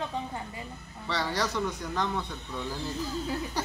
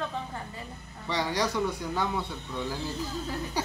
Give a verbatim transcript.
Con candela. Bueno, ya solucionamos el problema.